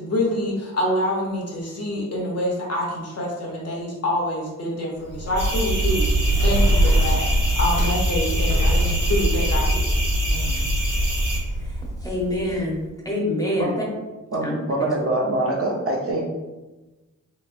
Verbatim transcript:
really allowing me to see in the ways that I can trust him and that he's always been there for me. So I truly do thank you for that um, message, and I just truly thank God. Amen. Amen. Amen. Monica, I think